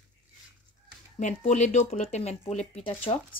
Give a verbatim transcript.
men pole do polote men pole pita cho